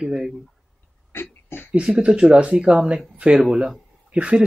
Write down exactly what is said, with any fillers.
Active आएगी। इसी को तो चौरासी का हमने फेर बोला कि फिर